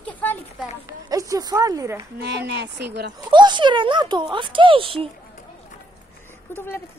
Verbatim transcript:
Κεφάλι εκεί πέρα. Έχει κεφάλι, ρε. Ναι, ναι, σίγουρα. Όχι, ρε, να το, αυτή έχει. Πού το βλέπετε.